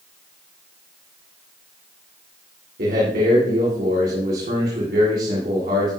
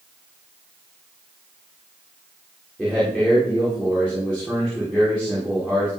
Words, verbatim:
It had bare deal floors and was furnished with very simple hard